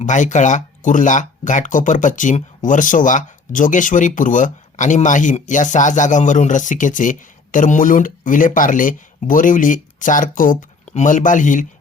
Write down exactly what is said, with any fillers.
भायखळा, कुर्ला, घाटकोपर पश्चिम, वर्सोवा, जोगेश्वरी पूर्व आणि माहीम या सहा जागांवरून रस्सिकेचे, तर मुलुंड, विलेपार्ले, बोरिवली, चारकोप, मलबाल हिल,